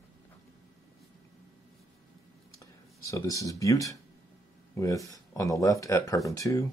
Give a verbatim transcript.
So this is bute with, on the left, at carbon two,